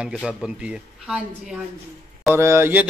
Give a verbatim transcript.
के साथ बनती है। हाँ जी हाँ जी। और ये